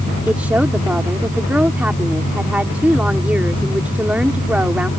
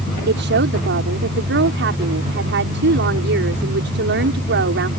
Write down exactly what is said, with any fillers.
It showed the father that the girl's happiness had had two long years in which to learn to grow round